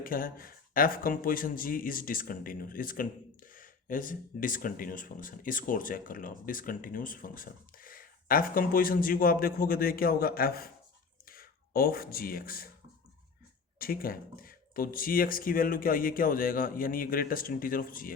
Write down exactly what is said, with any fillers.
क्या है, F composition ji is discontinuous, is is discontinuous function, इसको और चेक कर लो आप, डिसकंटिन्यूस फंक्शन। एफ कंपोजिशन जी को आप देखोगे तो ये क्या होगा, एफ ऑफ जी एक्स, ठीक है। तो जी एक्स की वैल्यू क्या, ये क्या हो जाएगा, यानी ये ग्रेटेस्ट इंटीजर ऑफ जी